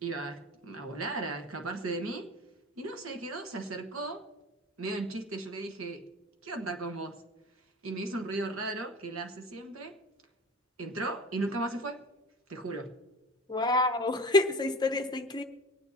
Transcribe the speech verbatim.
iba a volar, a escaparse de mí, y no se quedó, se acercó, medio en chiste, yo le dije, ¿qué onda con vos? Y me hizo un ruido raro, que él hace siempre, entró y nunca más se fue, te juro. ¡Wow! Esa historia está increíble.